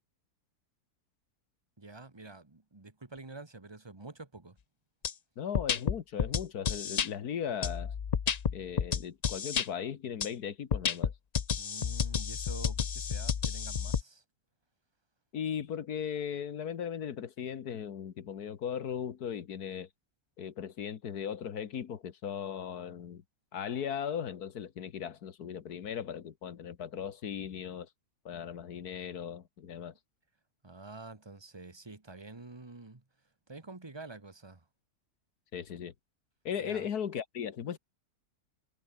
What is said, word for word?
Ya, mira, disculpa la ignorancia, pero eso es mucho o es poco. No, es mucho, es mucho. O sea, las ligas eh, de cualquier otro país tienen veinte equipos nada más. Mm, ¿y eso por qué se da? Que tengan más. Y porque lamentablemente el presidente es un tipo medio corrupto y tiene eh, presidentes de otros equipos que son aliados, entonces les tiene que ir haciendo subir primero para que puedan tener patrocinios, puedan ganar más dinero y demás. Ah, entonces sí, está bien. Está bien complicada la cosa. Sí, sí, sí. Era- era- Ya. Es algo que habría. Si fuese